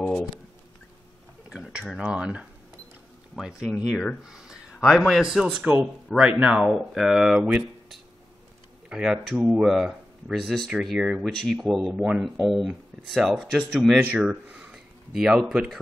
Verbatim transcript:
I'm gonna turn on my thing here. I have my oscilloscope right now uh, with, I got two uh, resistor here which equal one ohm itself, just to measure the output current.